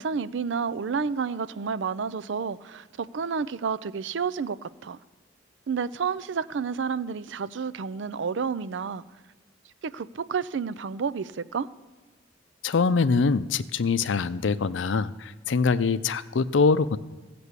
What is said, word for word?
영상 앱이나 온라인 강의가 정말 많아져서 접근하기가 되게 쉬워진 것 같아. 근데 처음 시작하는 사람들이 자주 겪는 어려움이나 쉽게 극복할 수 있는 방법이 있을까? 처음에는 집중이 잘 안 되거나 생각이 자꾸 떠오르거나